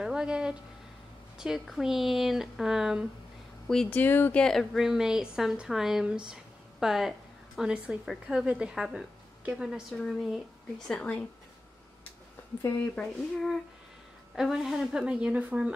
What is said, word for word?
our luggage. To clean. Um, we do get a roommate sometimes, but honestly for COVID they haven't given us a roommate recently. Very bright mirror. I went ahead and put my uniform